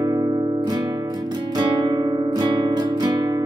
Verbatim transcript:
(no speech)